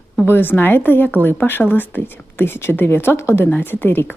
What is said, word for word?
Ви знаєте, як липа шелестить. тисяча дев'ятсот одинадцятий рік.